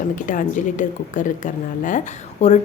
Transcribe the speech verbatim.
நம்மக்கிட்ட அஞ்சு litre cooker இருக்கிறனால ஒரு